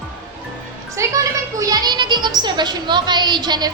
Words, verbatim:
So ikaw naman kuya, ano yung naging observation mo kay Jennifer